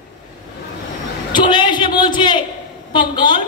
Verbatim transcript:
চলে এসে বলছে বঙ্গাল